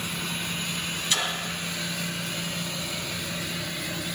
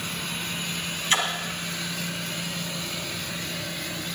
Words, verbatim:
(no speech)